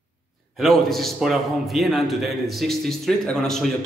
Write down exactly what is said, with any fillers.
Hello, this is Paula from Vienna, and today in the sixth district I'm gonna show you